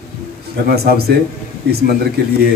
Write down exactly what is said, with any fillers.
धर्मा साहब से इस मंदिर के लिए